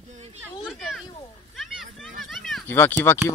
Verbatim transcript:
Kurde, miło. Kiwa, kiwa, kiwa.